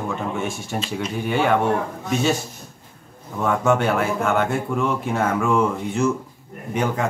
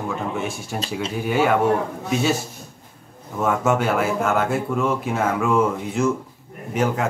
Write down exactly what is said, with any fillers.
संगठनको assistant secretary है। अब विशेष अब तपाईँहरूलाई थाहा भएकै कुरो, किन हाम्रो हिजो बेलुका